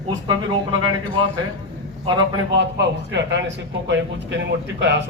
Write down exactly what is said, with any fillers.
उस पर भी रोक लगाने की बात है और अपनी बात पर उठ के हटाने से तो कहीं कुछ कहीं मोटी कयास